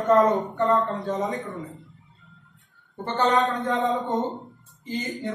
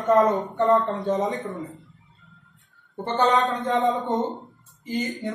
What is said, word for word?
రకాల ఉపకళా కణజాలాలు ఇక్కడ ఉన్నాయి. ఉపకళా కణజాలాలకు ఈ